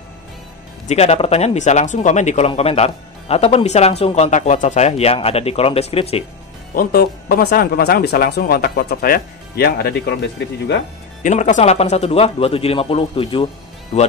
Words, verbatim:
Jika ada pertanyaan bisa langsung komen di kolom komentar, ataupun bisa langsung kontak WhatsApp saya yang ada di kolom deskripsi. Untuk pemesanan-pemasangan bisa langsung kontak WhatsApp saya yang ada di kolom deskripsi juga, di nomor nol delapan satu dua dua tujuh lima nol tujuh dua